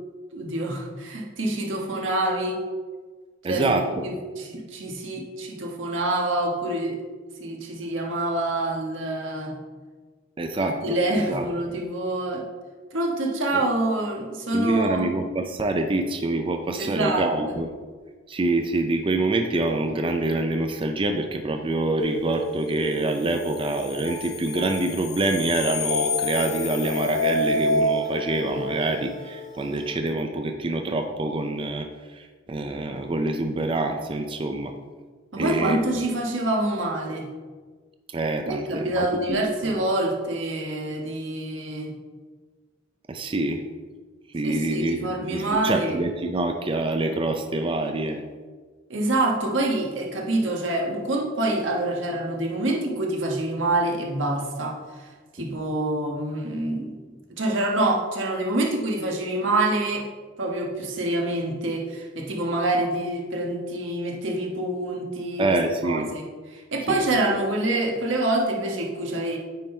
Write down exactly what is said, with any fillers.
Oddio, ti citofonavi, cioè se Esatto. ci, ci- ci si citofonava oppure sì, ci si chiamava al, al Esatto, telefono, esatto. tipo, pronto, Eh, ciao, Signora, mi può sono... passare Tizio, mi può passare Esatto. Caio. Sì, sì, di quei momenti ho grande, grande nostalgia perché proprio ricordo che all'epoca veramente i più grandi problemi erano creati dalle marachelle che uno faceva, magari quando eccedeva un pochettino troppo con, eh, con l'esuberanza, insomma. Ma poi quanto E, ci facevamo male? eh, Mi è tante, ma capitato diverse tantissimo. volte di... Eh sì, Sì, di, di, sì, di farmi di sbucciarti male. le ginocchia, le croste varie. Esatto, poi è capito, cioè, un con- poi allora c'erano dei momenti in cui ti facevi male e basta, tipo, mm, cioè c'erano no, c'erano dei momenti in cui ti facevi male proprio più seriamente, e tipo magari ti, pre- ti mettevi i punti, queste Eh sì, cose. E poi sì, sì, c'erano sì. quelle, quelle volte invece in cui c'avevi